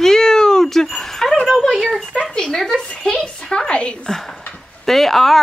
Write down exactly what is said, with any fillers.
cute. I don't know what you're expecting. They're the same size. They are.